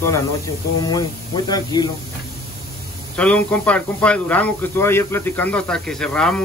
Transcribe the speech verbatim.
toda la noche, todo muy, muy tranquilo. Saludos a un compa, el compa de Durango que estuvo ayer platicando hasta que cerramos.